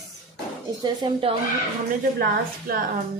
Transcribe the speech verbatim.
इस तरह से हम टर्म हमने जब लास्ट